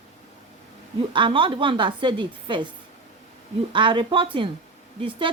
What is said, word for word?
You are not the one that said it first. You are reporting the state